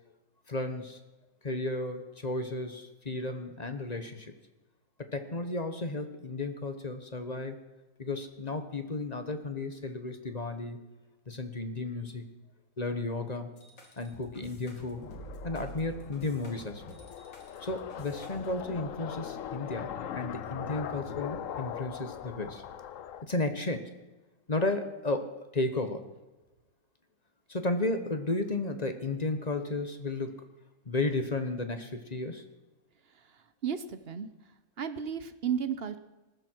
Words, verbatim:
friends, career, choices, freedom, and relationships. But technology also helped Indian culture survive because now people in other countries celebrate Diwali, listen to Indian music, learn yoga, and cook Indian food, and admire Indian movies as well. So Western culture influences India, and the Indian culture influences the West. It's an exchange, not a, a takeover. So, Tanvir, uh, do you think the Indian cultures will look very different in the next fifty years? Yes, Stephen. I believe Indian culture